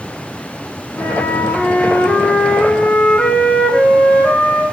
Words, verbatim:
(no speech)